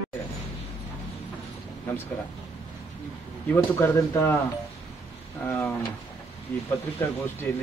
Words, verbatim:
ನಮಸ್ಕಾರ. ಇವತ್ತು ಕರೆದಂಥ ಈ ಪತ್ರಿಕಾಗೋಷ್ಠಿಯಲ್ಲಿ